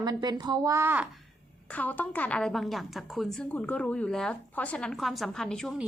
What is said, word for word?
มันเป็นเพราะว่าเขาต้องการอะไรบางอย่างจากคุณซึ่งคุณก็รู้อยู่แล้วเพราะฉะนั้นความสัมพันธ์ในช่วงนี้